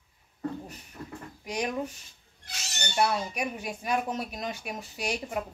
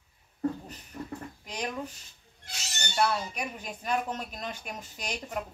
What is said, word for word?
os pelos. Então, quero vos ensinar como é que nós temos feito para